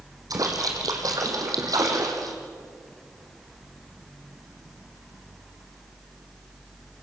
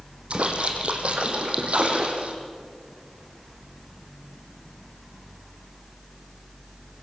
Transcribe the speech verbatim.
(no speech)